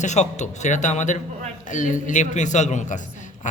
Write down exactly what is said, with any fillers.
শক্ত, সেটা তো আমাদের লেফট মিসোয়াল ব্রঙ্কাস।